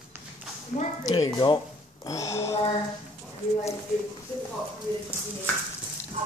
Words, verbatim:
There you go. Or you like it's difficult for me to continue.